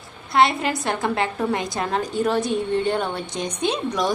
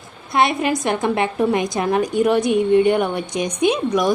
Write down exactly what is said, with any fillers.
Hi friends, welcome back to my channel. ఈరోజు ఈ వీడియోలో వచ్చేసి బ్లౌజ్